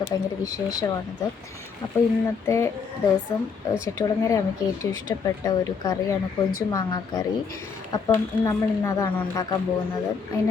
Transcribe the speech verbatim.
ഭയങ്കര വിശേഷമാണിത്. അപ്പോൾ ഇന്നത്തെ ദിവസം ചട്ടുകുളങ്ങര അമ്മയ്ക്ക് ഏറ്റവും ഇഷ്ടപ്പെട്ട ഒരു കറിയാണ് കൊഞ്ചു മാങ്ങാക്കറി. അപ്പം നമ്മൾ ഇന്ന് അതാണ് ഉണ്ടാക്കാൻ പോകുന്നത്. അതിന്